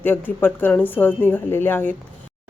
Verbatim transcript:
ते अगदी पटकन आणि सहज निघालेले आहेत.